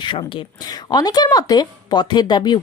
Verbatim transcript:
সঙ্গে। অনেকের মতে পথের দাবি